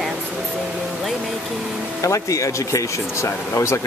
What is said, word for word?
Dancing, singing, lay making. I like the education side of it. I always like